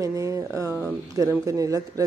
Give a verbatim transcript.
मैंने गरम करने लग